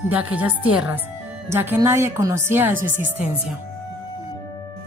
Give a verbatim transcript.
de aquellas tierras, ya que nadie conocía de su existencia.